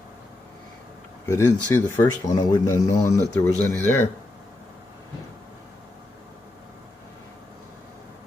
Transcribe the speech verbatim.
If I didn't see the first one, I wouldn't have known that there was any there.